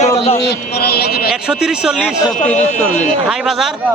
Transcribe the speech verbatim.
একশো তিরিশ চল্লিশ হাই বাজার